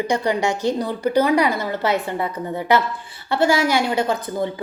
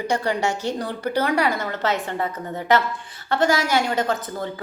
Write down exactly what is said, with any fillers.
നൂൽപ്പിട്ടൊക്കെ ഉണ്ടാക്കി നൂൽപ്പിട്ട് കൊണ്ടാണ് നമ്മൾ പായസം ഉണ്ടാക്കുന്നത് കേട്ടോ. അപ്പോൾ ഇതാ ഞാനിവിടെ കുറച്ച് നൂൽപ്പിട്ട്